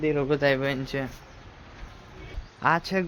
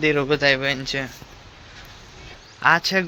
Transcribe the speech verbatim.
મંદિરો બધા બન છે. આ છે